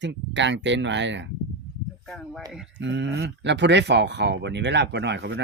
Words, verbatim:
ถึงกางเต็นท์ไว้น่ะกางไว้อืมแล้วผู้ใดเฝ้าเขาบ่นี่เวลาป้าน้อยเขา